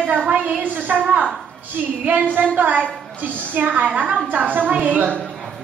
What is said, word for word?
的欢迎十三号许渊生过来，一声爱，让我们掌声欢迎。